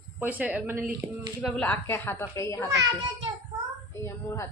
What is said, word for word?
কৈছে মানে কিবা বোলে আঁকে হাত আঁকে হাত আঁকে এয়া মোৰ হাত